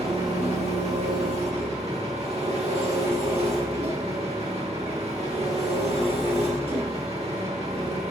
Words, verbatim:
(no speech)